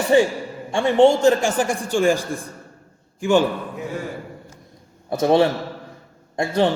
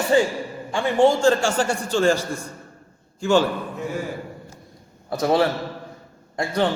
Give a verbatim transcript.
আমি মৌতের কাছাকাছি চলে আসতেছি। কি বলেন? আচ্ছা বলেন, একজন